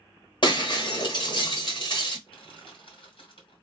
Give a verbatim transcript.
(no speech)